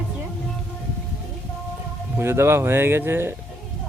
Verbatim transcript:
পুজো দেওয়া হয়ে গেছে।